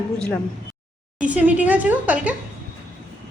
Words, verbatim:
বুঝলাম। কিসে মিটিং আছে গো কালকে?